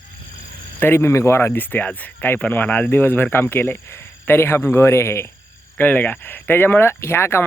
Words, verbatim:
तरी मी मी गोरा दिसते आज, काही पण म्हणा, आज दिवसभर काम केले तरी हम गोरे हे, कळलं का? त्याच्यामुळं ह्या काम